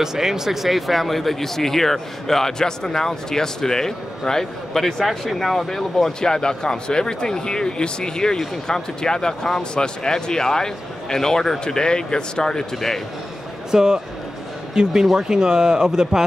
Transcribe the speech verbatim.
This A I M six A family that you see here uh, just announced yesterday, right? But it's actually now available on T I dot com. So everything here you see here, you can come to T I dot com slash Edge A I and order today, get started today. So you've been working uh, over the past